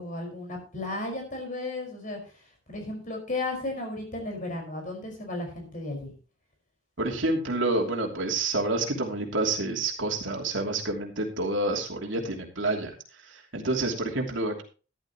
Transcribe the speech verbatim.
o alguna playa tal vez, o sea, por ejemplo, ¿qué hacen ahorita en el verano? ¿A dónde se va la gente de allí? Por ejemplo, bueno, pues sabrás que Tamaulipas es costa, o sea, básicamente toda su orilla tiene playa. Entonces, por ejemplo,